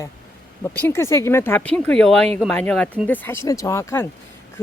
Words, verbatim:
뭐 핑크색이면 다 핑크 여왕이고 마녀 같은데 사실은 정확한